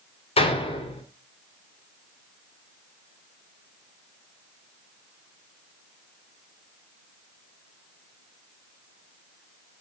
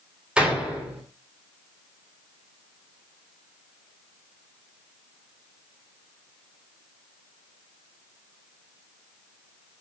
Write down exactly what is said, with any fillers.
(no speech)